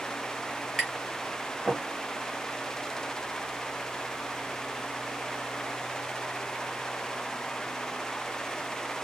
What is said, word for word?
(no speech)